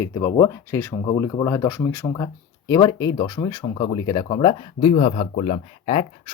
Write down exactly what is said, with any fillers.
দেখতে পাবো সেই সংখ্যাগুলিকে বলা হয় দশমিক সংখ্যা। এবার এই দশমিক সংখ্যাগুলিকে দেখো আমরা দুইভাবে ভাগ করলাম। এক